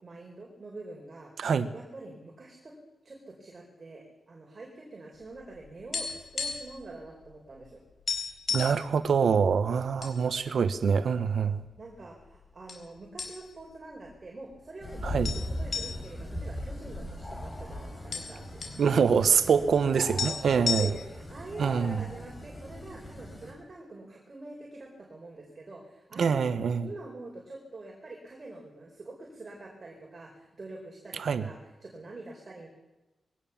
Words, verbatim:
マインドの部分が、はい。やっぱり昔とちょっと違って、あの、配給っていうのは私の中でネオスポーツ漫画だなと思ったんですよ。なるほど。ああ、面白いですね。うんうん。なんか、あの、昔のスポーツ漫画って、もうそれをもうはい。すごい古くて言えば、例えば巨人の星とかあったじゃないですか、見たもう、スポコンですよね。ええ。ああいううのから始ん。まって、それが多分スラムダンクも革命的だったと思うんですけど、あえれってえ、ええ今思うとちょっとやっぱり影の部分、すごく辛かったりとか、努力したりはい。とか、ちょっと涙したり